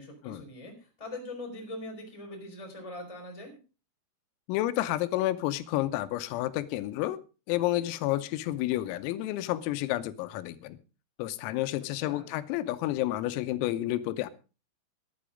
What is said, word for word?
এসব কিছু নিয়ে তাদের জন্য দীর্ঘমেয়াদী কিভাবে ডিজিটাল সেবার আওতায় আনা যায়? নিয়মিত হাতে কলমে প্রশিক্ষণ, তারপর সহায়তা কেন্দ্র এবং এই যে সহজ কিছু ভিডিও গাইড, এগুলো কিন্তু সবচেয়ে বেশি কার্যকর হয় দেখবেন। তো স্থানীয় আচ্ছা। স্বেচ্ছাসেবক থাকলে তখন এই যে মানুষের কিন্তু এগুলির প্রতি